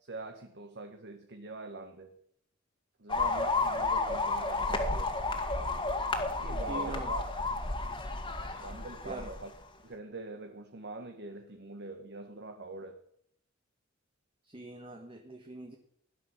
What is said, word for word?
sea exitosa, que, se, que lleve adelante. Entonces, claro, gerente de recursos humanos y que le estimule bien a sus trabajadores. Sí, no, de, definitivamente.